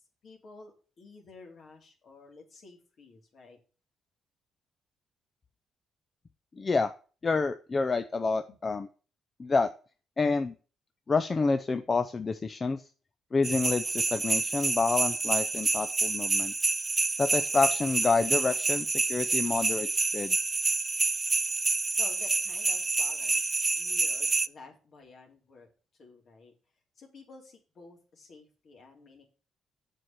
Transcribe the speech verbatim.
People either rush or, let's say, freeze, right? Yeah, you're you're right about um, that. And rushing leads to impulsive decisions. Freezing leads to stagnation. Balance lies in thoughtful movement. Satisfaction guide direction. Security moderates speed. Well, that kind of balance mirrors life beyond work too, right? So people seek both safety and meaning,